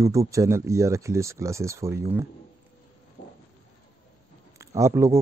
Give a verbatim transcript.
YouTube channel E R Akhilesh classes for you में आप लोगों